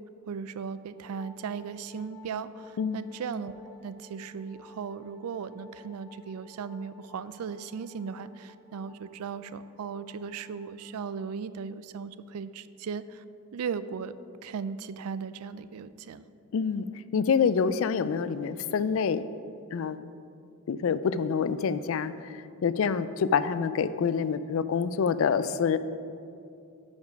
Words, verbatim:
或者说给它加一个星标。那这样的话，那其实以后如果我能看到这个邮箱里面有黄色的星星的话，那我就知道说，哦，这个是我需要留意的邮箱，我就可以直接略过看其他的这样的一个邮件了。嗯，你这个邮箱有没有里面分类？呃，比如说有不同的文件夹，有这样就把它们给归类吗？比如说工作的、私人